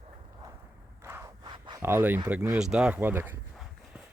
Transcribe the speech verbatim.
Ale impregnujesz dach, Władek.